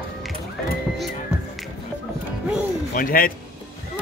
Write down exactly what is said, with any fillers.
On your head.